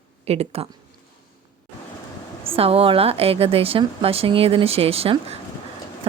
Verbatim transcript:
എടുക്കാം. സവോള ഏകദേശം വഴങ്ങിയതിന് ശേഷം